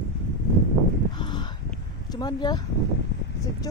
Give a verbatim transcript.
Chụp hình chưa? Xin chúc